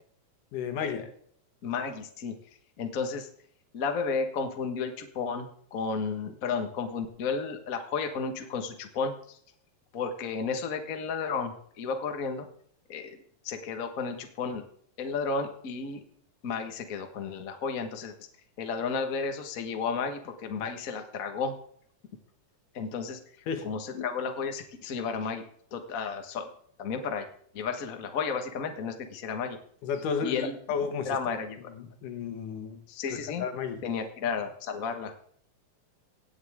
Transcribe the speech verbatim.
De Maggie. Maggie, sí. Entonces, la bebé confundió el chupón con, perdón, confundió el, la joya con, un, con su chupón, porque en eso de que el ladrón iba corriendo, eh, se quedó con el chupón el ladrón y Maggie se quedó con la joya. Entonces, el ladrón al ver eso se llevó a Maggie porque Maggie se la tragó. Entonces, como se tragó la joya, se quiso llevar a Maggie uh, so, también para llevarse la, la joya, básicamente, no es que quisiera a Maggie. O sea, entonces, y el drama era llevarla. Mm, sí, sí, sí, tenía que ir a salvarla.